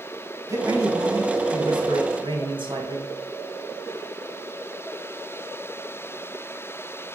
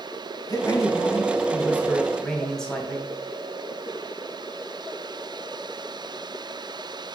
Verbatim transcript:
Is it raining? It's raining slightly.